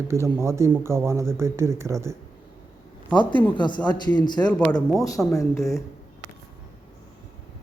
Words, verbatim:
வாய்ப்பிலும் அதிமுகவானது பெற்றிருக்கிறது. அதிமுக ஆட்சியின் செயல்பாடு மோசம் என்று